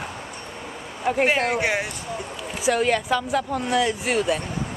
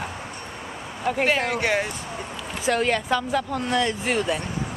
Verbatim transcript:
Okay, Very so, good. So yeah, thumbs up on the zoo then.